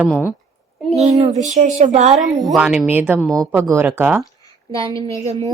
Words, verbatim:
నేను విశేష భారము వాని మీద మోపగోరక దాని మీద